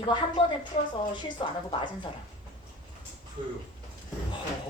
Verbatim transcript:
이거 한 번에 풀어서 실수 안 하고 맞은 사람. 저요.